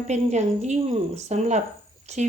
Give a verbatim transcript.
เป็นอย่างยิ่งสำหรับชี